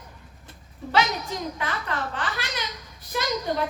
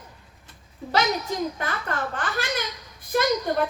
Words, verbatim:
बन चिंता का वाहन, संत